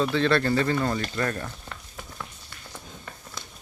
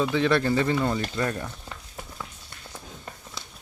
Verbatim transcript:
ਦੁੱਧ ਜਿਹੜਾ ਕਹਿੰਦੇ ਵੀ ਨੌ ਲੀਟਰ ਹੈਗਾ।